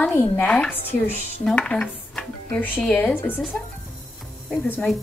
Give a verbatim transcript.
Next, here, sh no, that's, here she is. Is this her? I think this might